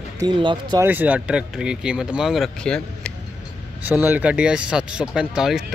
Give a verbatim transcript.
तीन लाख चालीस हज़ार ट्रैक्टर की कीमत मांग रखी है। सोनालिका डी आई सात सौ पैंतालीस